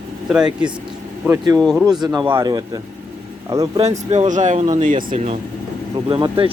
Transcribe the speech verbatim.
треба якісь противогрузи наварювати. Але в принципі я вважаю, воно не є сильно проблематично.